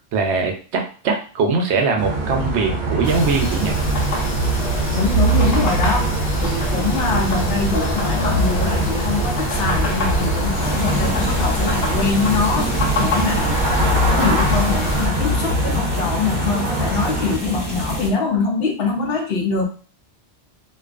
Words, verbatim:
là chắc chắc cũng sẽ là một công việc của giáo viên chị Nhật. Đúng đúng đúng rồi đó. Cũng là một đây buổi phải học nhiều là không có thích xài để mà mình sẽ bắt đầu phải quen nó tiếp xúc với học trò mình hơn, có thể nói chuyện với bọn nhỏ, vì nếu mà mình không biết mình không có nói chuyện được.